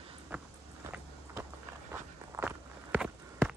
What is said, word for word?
(no speech)